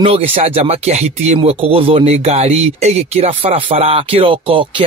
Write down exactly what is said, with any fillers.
no gicanjama kia hiti imwe kuguthwo ni ngari igikira barabara kiroko kia